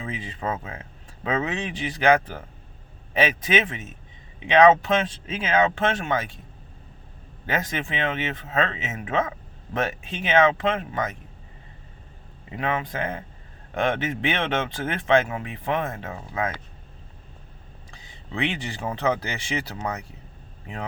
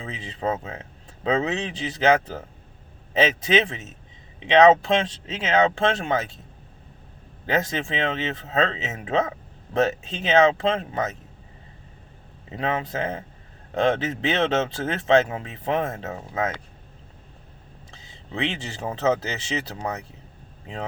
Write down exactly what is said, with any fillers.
Regis program. But Regis got the activity. He can out punch. He can out punch Mikey. That's if he don't get hurt and drop. But he can out punch Mikey. You know what I'm saying? Uh, this build up to this fight gonna be fun though. Like Regis gonna talk that shit to Mikey. You know.